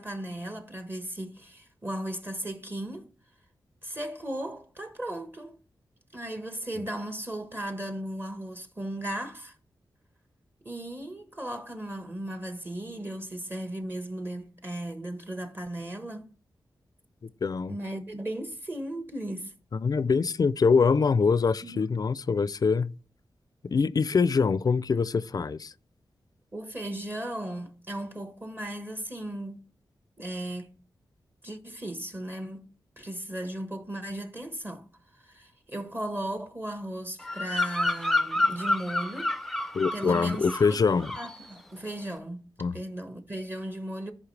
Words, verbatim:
panela para ver se o arroz tá sequinho. Secou, tá pronto. Aí você dá uma soltada no arroz com um garfo e coloca numa, numa vasilha ou se serve mesmo dentro, é, dentro da panela. Legal. Mas é bem simples. Ah, é bem simples. Eu amo arroz, acho que, nossa, vai ser. E, e feijão, como que você faz? O feijão é um pouco mais assim, é, difícil, né? Precisa de um pouco mais de atenção. Eu coloco o arroz pra, de molho, O, o, pelo ar- menos o feijão. cinco a- o feijão, Ah, perdão, o feijão de molho